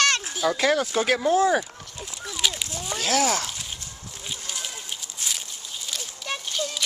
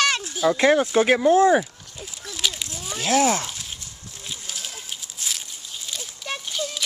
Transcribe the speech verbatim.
candy. Okay, let's go get more. Let's go get more? Yeah.